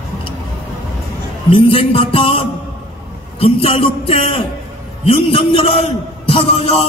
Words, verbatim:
민생 바탕, 검찰 독재, 윤석열을 털어요.